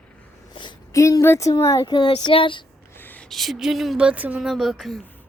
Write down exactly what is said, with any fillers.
Gün batımı arkadaşlar. Şu günün batımına bakın.